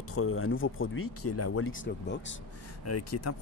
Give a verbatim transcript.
un nouveau produit qui est la Walix Lockbox, euh, qui est un